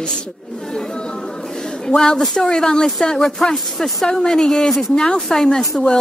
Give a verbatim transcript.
Well, the story of Anne Lister, repressed for so many years, is now famous the world